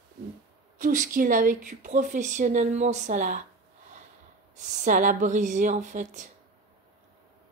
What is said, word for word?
tout ce qu'il a vécu professionnellement, ça l'a, ça l'a brisé en fait.